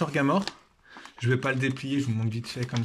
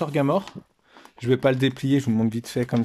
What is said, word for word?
Torgamore. Je vais pas le déplier, je vous montre vite fait comme